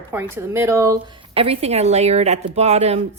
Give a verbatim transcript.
pouring to the middle, everything I layered at the bottom,